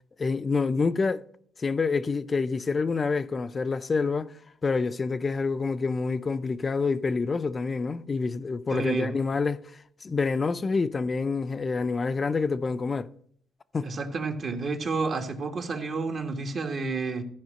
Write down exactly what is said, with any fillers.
Eh, no, nunca, siempre eh, qui- que quisiera alguna vez conocer la selva, pero yo siento que es algo como que muy complicado y peligroso también, ¿no? Y vis- por la cantidad de Sí, animales venenosos y también eh, animales grandes que te pueden comer. exactamente. De hecho, hace poco salió una noticia de